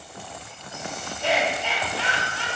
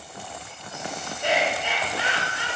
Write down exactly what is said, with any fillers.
(no speech)